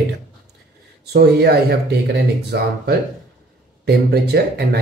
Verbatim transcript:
So here I have taken an example, temperature and